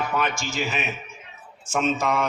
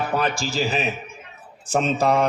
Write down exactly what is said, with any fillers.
पांच चीजें हैं, समता,